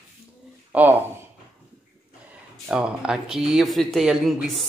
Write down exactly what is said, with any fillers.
Ó, ó, aqui eu fritei a linguiça.